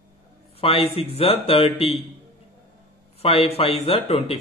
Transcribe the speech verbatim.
five six are thirty. five five are twenty-five.